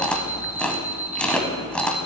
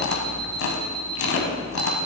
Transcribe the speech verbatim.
(no speech)